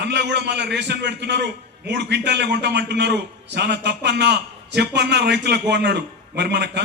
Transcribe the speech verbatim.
అందులో కూడా మళ్ళీ రేషన్ పెడుతున్నారు, మూడు క్వింటాలే కొంటామంటున్నారు. చాలా తప్పన్నా చెప్పన్నా రైతులకు అన్నాడు. మరి మన